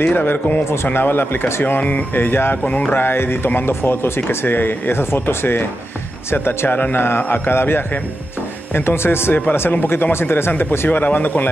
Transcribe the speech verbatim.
Ir a ver cómo funcionaba la aplicación eh, ya con un RAID y tomando fotos y que se, esas fotos se, se atacharan a, a cada viaje. Entonces, eh, para hacerlo un poquito más interesante, pues iba grabando con la